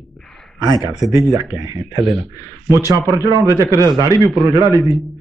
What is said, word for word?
ਐਂ ਕਰ ਸਿੱਧੀ ਜੀ ਰੱਖ ਕੇ ਆਏ ਥੱਲੇ ਨੂੰ ਮੁੱਛਾਂ ਉੱਪਰ ਚੜਾਉਣ ਦੇ ਚੱਕਰ 'ਚ ਦਾੜੀ ਵੀ ਉੱਪਰ ਨੂੰ ਚੜਾ ਲਈ ਦੀ